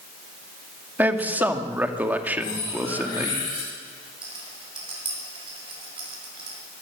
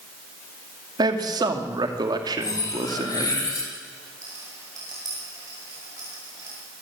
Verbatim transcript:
I have some recollection, Wilson Lake.